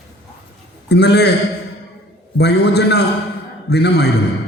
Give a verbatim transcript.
ഇന്നലെ വയോജന ദിനമായിരുന്നു.